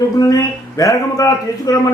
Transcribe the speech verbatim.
వేగముగా తీసుకురమ్మని